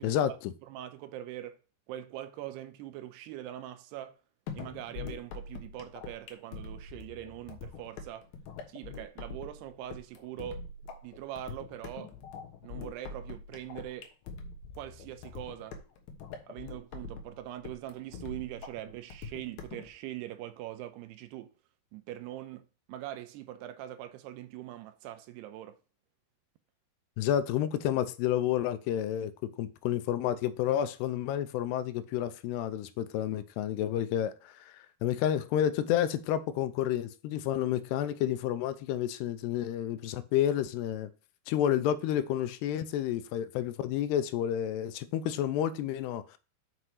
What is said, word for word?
il salto Esatto. informatico per aver quel qualcosa in più per uscire dalla massa e magari avere un po' più di porte aperte quando devo scegliere, non per forza. Sì, perché lavoro sono quasi sicuro di trovarlo, però non vorrei proprio prendere qualsiasi cosa. Avendo appunto portato avanti così tanto gli studi, mi piacerebbe scegli- poter scegliere qualcosa, come dici tu, per non magari sì portare a casa qualche soldo in più, ma ammazzarsi di lavoro. Esatto, comunque ti ammazzi di lavoro anche col- con, con l'informatica, però secondo me l'informatica è più raffinata rispetto alla meccanica, perché la meccanica, come hai detto te, c'è troppa concorrenza, tutti fanno meccanica ed informatica, invece ne- ne- per saperle ce ne- ci vuole il doppio delle conoscenze, devi fai, fai più fatica, e ci vuole, ci- comunque sono molti meno